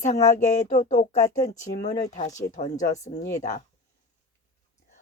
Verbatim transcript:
이상하게도 똑같은 질문을 다시 던졌습니다.